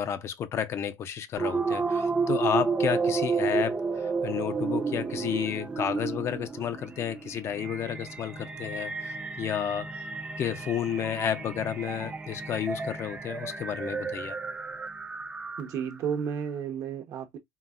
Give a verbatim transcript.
और आप इसको ट्रैक करने की कोशिश कर रहे होते हैं, तो आप क्या किसी ऐप, नोटबुक या किसी कागज़ वगैरह का इस्तेमाल करते हैं, किसी डायरी वगैरह का इस्तेमाल करते हैं या के फ़ोन में ऐप वगैरह में इसका यूज़ कर रहे होते हैं? उसके बारे में बताइए आप। जी, तो मैं मैं आप